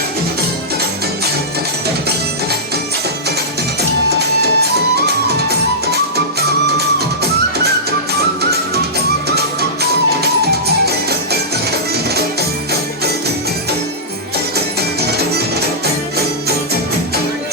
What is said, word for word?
(no speech)